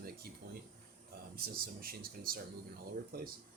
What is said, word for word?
the key point, um, since the machine's going to start moving all over the place.